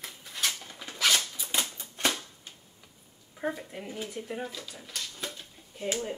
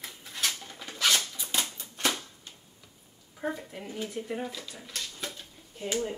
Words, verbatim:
Perfect. I didn't need to take that off that time. Okay, wait.